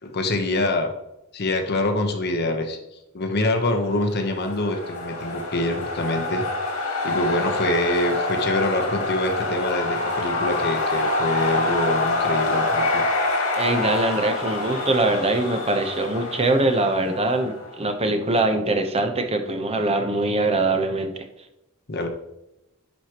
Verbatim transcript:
Pues seguía, seguía claro con sus ideales. Pues mira, Álvaro, uno me está llamando, este, me tengo que ir justamente. Y pues bueno, fue, fue chévere hablar contigo de este tema, de, de esta película que, que fue algo increíble, la película. Hey, dale Andrés, fue un gusto, la verdad, y me pareció muy chévere, la verdad, una película interesante que pudimos hablar muy agradablemente. Dale.